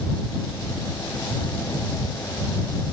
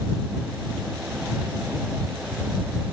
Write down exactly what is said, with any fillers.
(no speech)